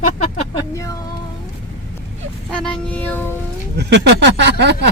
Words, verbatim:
안녕. 사랑해요.